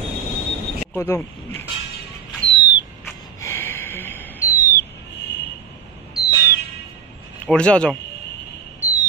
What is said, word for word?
को तो उठ जाओ जाओ।